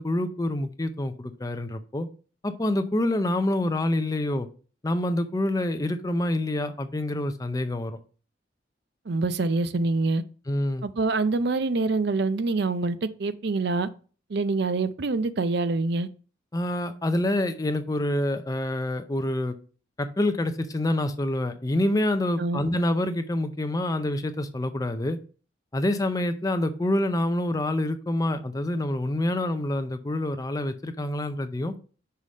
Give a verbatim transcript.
குழுக்கு ஒரு முக்கியத்துவம் குடுக்குறாருன்றப்போ, அப்போ அந்த குழுல நாமளும் ஒரு ஆள் இல்லையோ! நம்ம அந்த குழுல இருக்கிறோமா? இல்லையா? அப்படிங்கிற ஒரு சந்தேகம் வரும். ரொம்ப சரியா சொன்னீங்க. ம். அப்போ அந்த மாரி நேரங்கள்ல வந்து நீங்க அவங்கள்ட்ட கேட்பீங்களா? இல்ல நீங்க அத எப்படி வந்து கையாளுவீங்க? ஆ அதுல எனக்கு ஒரு அ ஒரு கற்றல் கிடைச்சிருச்சுன்னு தான் நான் சொல்லுவேன். இனிமே அந்த ஆ. அந்த நபர்கிட்ட முக்கியமா அந்த விஷயத்த சொல்லக்கூடாது. அதே சமயத்துல அந்த குழுல நாமளும் ஒரு ஆள் இருக்கோமா? அதாவது நம்மள உண்மையான நம்மள அந்த குழுல ஒரு ஆளா வச்சிருக்காங்களான்றதையும்